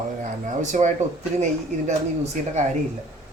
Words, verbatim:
അനാവശ്യമായിട്ട് ഒത്തിരി നെയ്യ് ഇതിൻ്റെ അകത്ത് യൂസ് ചെയ്യേണ്ട കാര്യമില്ല.